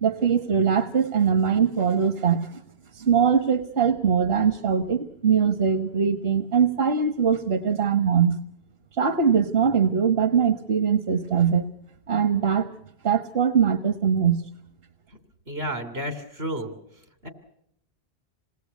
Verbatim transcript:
The face relaxes and the mind follows that. Small tricks help more than shouting. Music, breathing, and silence works better than horns. Traffic does not improve, but my experiences does it, and that that's what matters the most. Yeah, that's true.